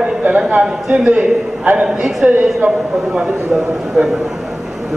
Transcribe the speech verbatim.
తెలంగాణ ఇచ్చింది ఆయన దీక్ష చేసినప్పుడు కొద్దిమంది పిల్లలు చచ్చిపోయారు.